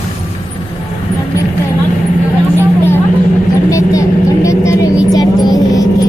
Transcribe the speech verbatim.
conductor વિચારતો હશે કે